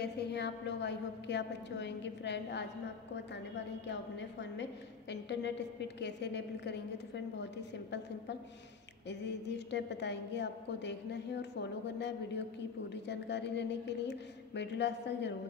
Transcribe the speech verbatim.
कैसे हैं आप लोग। आई होप कि आप अच्छे होंगे। फ्रेंड आज मैं आपको बताने वाली हूँ कि आप अपने फ़ोन में इंटरनेट स्पीड कैसे इनेबल करेंगे। तो फ्रेंड बहुत ही simple simple easy easy step बताएंगे, आपको देखना है और फॉलो करना है। वीडियो की पूरी जानकारी लेने के लिए वीडियो लास्ट तक जरूर